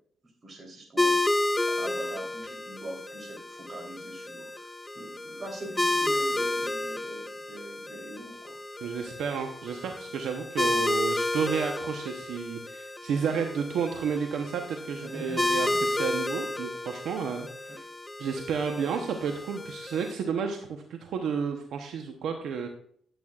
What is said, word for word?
pour ces histoires. Qui doivent plus être focalisées sur la simplicité des héros. J'espère, hein. J'espère parce que j'avoue que je peux réaccrocher. Si, s'ils arrêtent de tout entremêler comme ça, peut-être que je vais réapprécier à nouveau. Donc franchement, euh, j'espère bien, ça peut être cool. Parce que c'est vrai que c'est dommage, je trouve plus trop de franchise ou quoi que